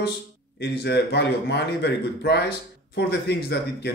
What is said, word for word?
It is a value of money, very good price for the things that it can